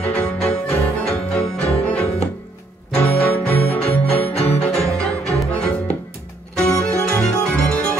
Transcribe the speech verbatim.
(no speech)